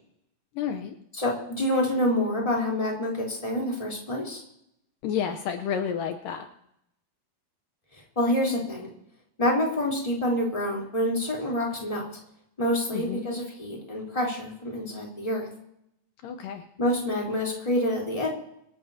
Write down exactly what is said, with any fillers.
All right. So, do you want to know more about how magma gets there in the first place? Yes, I'd really like that. Well, here's the thing. Magma forms deep underground when certain rocks melt, mostly Hmm. because of heat and pressure from inside the Earth. Okay. Most magma is created at the edge